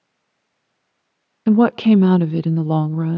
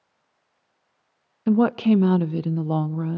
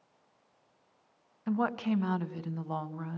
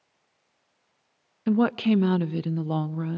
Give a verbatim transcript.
And what came out of it in the long run?